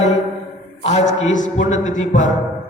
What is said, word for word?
आज की इस पुण्यतिथि पर